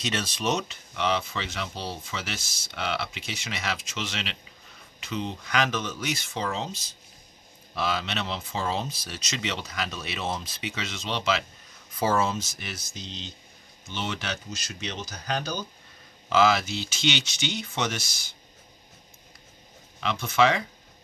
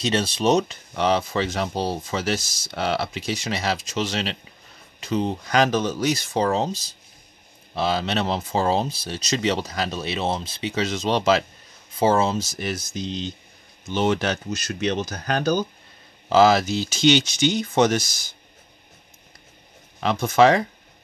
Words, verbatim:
Cadence load. Uh, for example, for this uh, application, I have chosen it to handle at least four ohms, uh, minimum four ohms. It should be able to handle eight ohm speakers as well, but four ohms is the load that we should be able to handle. Uh, the T H D for this amplifier